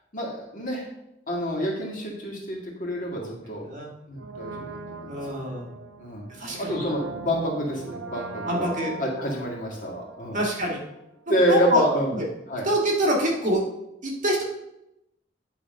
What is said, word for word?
ま、ね、あの、野球に集中していてくれればずっと、うん、大丈夫だと思いうますよ。ーん。いうん。や、確あと、かに。その、万博ですね、万博。万博。は始まりましたわ。うん。確かに。でもで、なんか、やっぱうん、ね、はい。蓋開けたら結構行った人